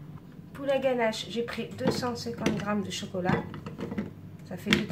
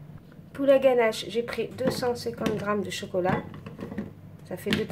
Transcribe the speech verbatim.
Pour la ganache, j'ai pris deux cent cinquante grammes de chocolat. Ça fait deux